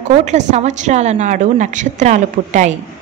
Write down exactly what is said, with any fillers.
కోట్ల సంవత్సరాల నాడు నక్షత్రాలు పుట్టాయి.